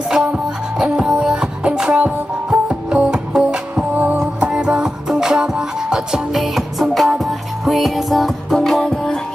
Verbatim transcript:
Slow-mo, you know you're in trouble. Ooh, ooh, ooh, ooh. 밟아, 뭉쳐봐, 어차피 손바닥 위에서 못 나가.